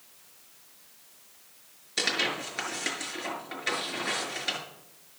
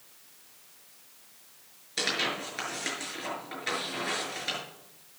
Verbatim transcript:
(no speech)